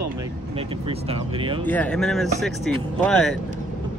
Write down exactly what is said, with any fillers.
Make, making freestyle videos. Yeah, Eminem is sixty, but